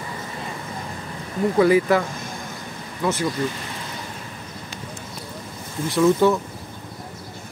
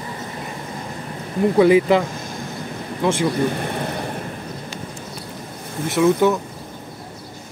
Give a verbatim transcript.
Comunque Letta non si va più. Vi saluto.